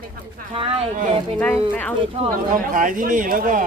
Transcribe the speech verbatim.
ใช่แกเป็นแกชอบทำขายที่นี่แล้วก็